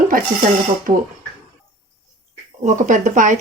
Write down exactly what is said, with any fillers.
పచ్చిశనగపప్పు, ఒక పెద్ద పాయ